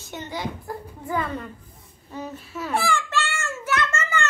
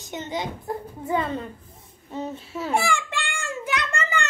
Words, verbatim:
Şimdi zamanı. Hı. Ben zaman